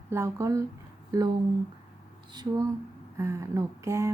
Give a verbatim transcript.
เราก็ลงช่วงโหนกแก้ม